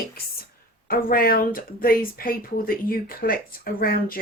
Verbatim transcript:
around these people that you collect around you.